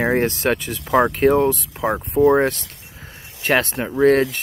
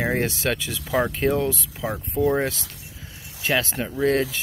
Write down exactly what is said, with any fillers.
Areas such as Park Hills, Park Forest, Chestnut Ridge,